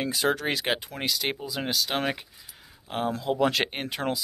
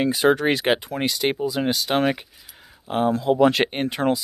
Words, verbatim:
surgery. He's got twenty staples in his stomach, a um, whole bunch of internal